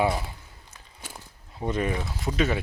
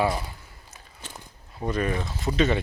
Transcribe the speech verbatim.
ஒரு ஃபுட்டு கிடைக்கும்.